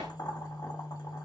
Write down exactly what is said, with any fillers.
(no speech)